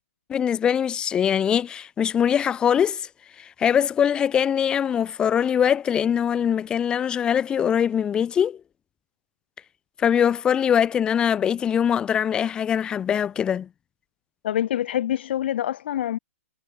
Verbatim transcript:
بالنسبة لي مش يعني ايه، مش مريحة خالص. هي بس كل الحكاية ان هي موفرة لي وقت، لان هو المكان اللي انا شغالة فيه قريب من بيتي، فبيوفر لي وقت ان انا بقية اليوم اقدر اعمل اي حاجة انا حباها وكده. طب انتي بتحبي الشغل ده اصلا عموما؟